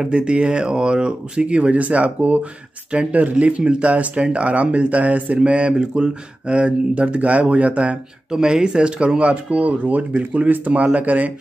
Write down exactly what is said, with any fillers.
कर देती है और उसी की वजह से आपको स्टेंट रिलीफ मिलता है, स्टेंट आराम मिलता है, सिर में बिल्कुल दर्द गायब हो जाता है। तो मैं यही सजेस्ट करूँगा आपको रोज़ बिल्कुल भी इस्तेमाल ना करें।